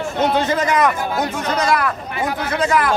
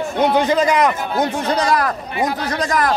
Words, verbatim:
উনত্রিশশো টাকা উনত্রিশশো টাকা উনত্রিশশো টাকা